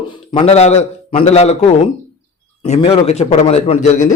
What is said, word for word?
మండలాల మండలాలకు ఎంఈఓలకు చెప్పడం అనేటువంటి జరిగింది.